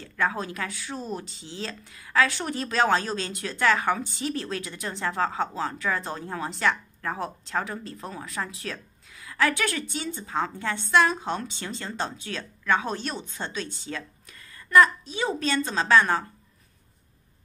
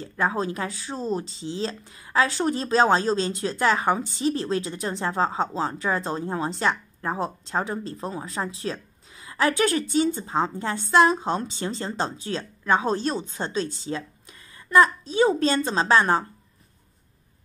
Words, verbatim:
然后你看竖提，哎，竖提不要往右边去，在横起笔位置的正下方，好，往这儿走，你看往下，然后调整笔锋往上去，哎，这是金字旁，你看三横平行等距，然后右侧对齐，那右边怎么办呢？